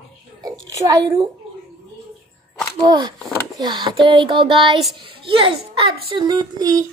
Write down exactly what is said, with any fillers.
and try to. Oh, yeah, there we go, guys. Yes, absolutely.